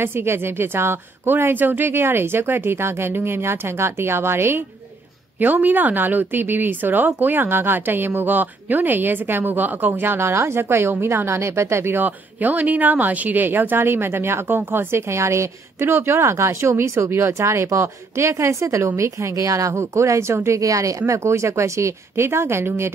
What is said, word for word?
စီခဲ့ခြင်းဖြစ်ကြောင်းကိုယ်တိုင်ကြုံတွေ့ခဲ့ရတဲ့ရက်ကွက်ဒေသခံလူငယ်များထံကသိရပါတယ်။ရုံးမီလောင်နာလို့တည်ပြီးပြီဆိုတော့၉၀၅ကတက်ရင်မှုကမြို့နယ်ရဲစခန်းမှုကအကုန်ရောက်လာတာရက်ကွက်ရုံးမီလောင်နာနဲ့ပတ်သက်ပြီးတော့ရုံးအနီးနားမှာရှိတဲ့ယောက်ျားလေးမှန်သမျှအကုန်ခေါ်စစ်ခံရတယ်သူတို့ပြောတာကရှို့မီဆိုပြီးတော့ကြားတယ်ပေါ့တရားခံစစ်တယ်လို့မေးခံခဲ့ရတာဟုကိုယ်တိုင်ကြုံတွေ့ခဲ့ရတဲ့အမှတ်၉ရက်ကွက်ရှိဒေသခံလူငယ်